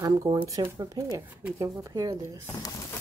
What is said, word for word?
I'm going to prepare. You can prepare this.